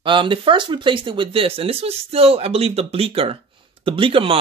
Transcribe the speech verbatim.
Um, they first replaced it with this, and this was still, I believe, the Bleecker, the Bleecker model.